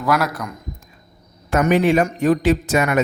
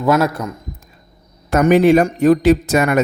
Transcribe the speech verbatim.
வணக்கம். தமிழ்நிலம் யூடியூப் சேனலை